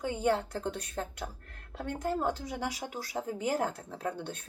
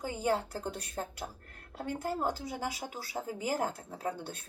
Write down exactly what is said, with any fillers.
tylko ja tego doświadczam. Pamiętajmy o tym, że nasza dusza wybiera tak naprawdę doświadczenie.